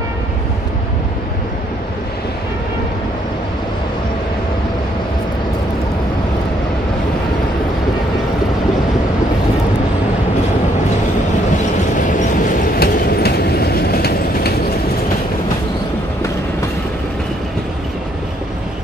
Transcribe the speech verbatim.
(no speech)